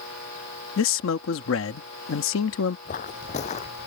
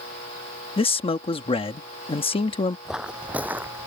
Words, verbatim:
This smoke was red and seemed to him...